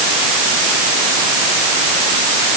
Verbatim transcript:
(no speech)